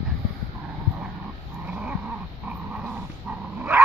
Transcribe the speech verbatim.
(no speech)